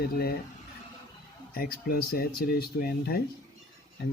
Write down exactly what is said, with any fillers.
એટલે x plus H rays two N થાય